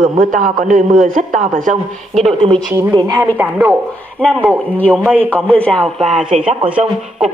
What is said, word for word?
Mưa to, có nơi mưa rất to và dông, nhiệt độ từ mười chín đến hai mươi tám độ. Nam Bộ nhiều mây, có mưa rào và rải rác có dông.